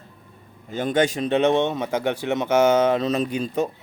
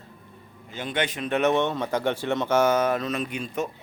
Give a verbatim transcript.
Ayan guys, yung dalawa, matagal sila maka ano ng ginto.